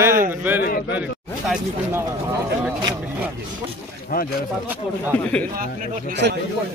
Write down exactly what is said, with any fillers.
Very good, very good, very good. हाँ जरा